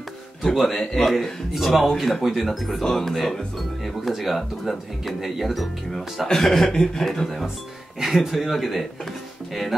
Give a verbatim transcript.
とこはね、えー、一番大きなポイントになってくると思うので、僕たちが独断と偏見でやると決めました。ありがとうございます。えー、というわけで、えー